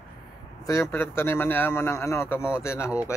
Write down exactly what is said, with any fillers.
Ito yung pinagtaniman ni Amo ng ano, kamote na hukay.